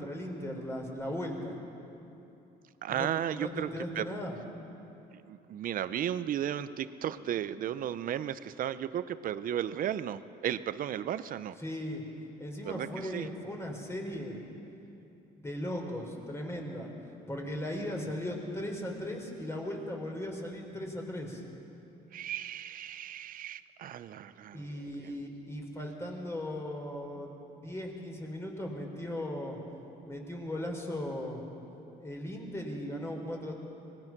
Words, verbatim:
Para el Inter, la, la vuelta. Ah, no, yo no creo que... Pero, mira, vi un video en TikTok de, de unos memes que estaban... Yo creo que perdió el Real, ¿no? El, perdón, el Barça, ¿no? Sí, encima fue, que sí? fue una serie de locos, tremenda. Porque la ida salió tres a tres y la vuelta volvió a salir tres a tres. A la gran... y, y faltando diez, quince minutos metió, metió un golazo el Inter y ganó cuatro